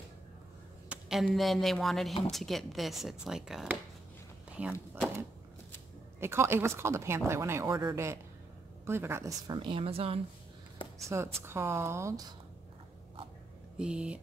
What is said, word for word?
And then they wanted him to get this. It's like a pamphlet. They call it was called a pamphlet when I ordered it. I believe I got this from Amazon. So it's called the